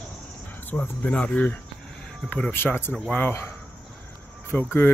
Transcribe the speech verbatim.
So I haven't been out here and put up shots in a while. Felt good.